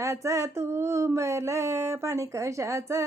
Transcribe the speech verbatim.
कशाचं तुंबलं पाणी कशाचं